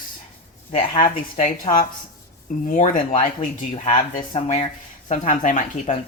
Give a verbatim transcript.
that have these stove tops more than likely do have this somewhere. Sometimes they might keep them